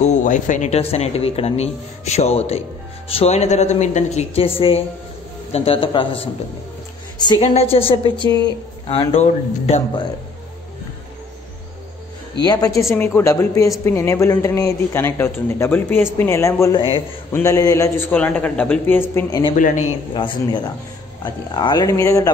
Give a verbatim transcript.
Wifi networks అనేటివి ఇక్కడ అన్నీ షో అవుతాయి. షో అయిన తర్వాత మీరు దాన్ని క్లిక్ చేస్తే దాని తర్వాత ప్రాసెస్ ఉంటుంది. Second వచ్చేసేపించి Android dumper. ఈ యాప్ వచ్చేసి మీకు డబుల్ పిఎస్పిన్ ఎనేబుల్ ఉంటేనే ఇది కనెక్ట్ అవుతుంది. డబుల్ పిఎస్పిన్ ఎనేబుల్ ఉందా లేదా ఎలా చూసుకోవాలంటే అక్కడ డబుల్ పిఎస్పిన్ ఎనేబుల్ అని రాసింది కదా, అది ఆల్రెడీ మీ దగ్గర